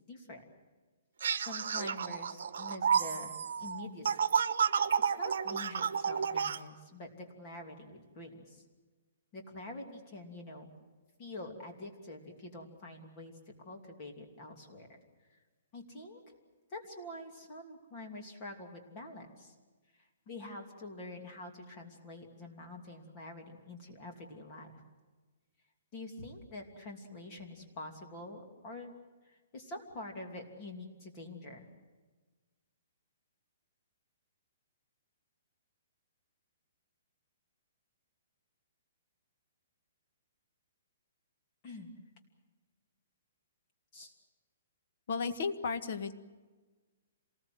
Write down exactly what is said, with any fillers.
different. Some climbers miss the immediacy. It's not leisure without balance, but the clarity it brings. The clarity can, you know, feel addictive if you don't find ways to cultivate it elsewhere. I think that's why some climbers struggle with balance. They have to learn how to translate the mountain clarity into everyday life. Do you think that translation is possible, or is some part of it unique to danger? Well, I think parts of it